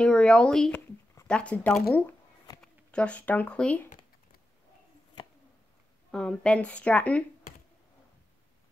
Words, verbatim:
Rioli, that's a double. Josh Dunkley. Um, Ben Stratton.